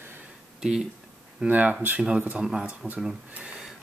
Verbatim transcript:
Die, nou ja, misschien had ik het handmatig moeten doen.